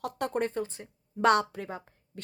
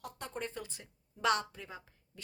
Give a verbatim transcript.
হত্যা করে ফেলছে। বাপ রে বাপ।